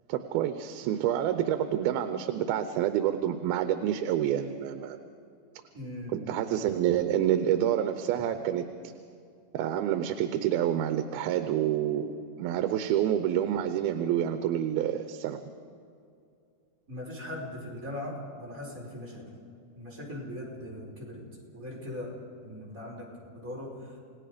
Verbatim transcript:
طب كويس، انتوا على قد كده برضو الجامعه النشاط بتاع السنه دي برضو ما عجبنيش قوي يعني. ما ما كنت حاسس ان ان الاداره نفسها كانت عامله مشاكل كتير قوي مع الاتحاد وما عرفوش يقوموا باللي هم عايزين يعملوه يعني طول السنه. ما فيش حد في الجامعة وأنا حاسس إن في مشاكل، المشاكل بجد كبرت، وغير كده إن أنت عندك إدارة